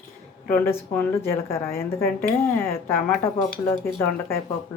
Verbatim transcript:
రెండు స్పూన్లు జీలకర్ర. ఎందుకంటే టమాటా పప్పులోకి దొండకాయ పప్పులో